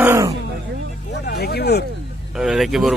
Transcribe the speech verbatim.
Lekibur. Lekibur